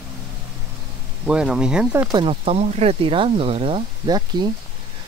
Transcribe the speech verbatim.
Bueno, mi gente, pues nos estamos retirando, ¿verdad? De aquí.